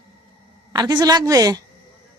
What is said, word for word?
আর কিছু লাগবে?